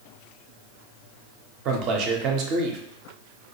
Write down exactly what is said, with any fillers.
From pleasure comes grief.